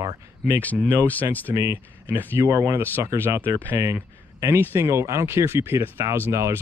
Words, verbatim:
are. Makes no sense to me. And if you are one of the suckers out there paying anything over, I don't care if you paid a thousand dollars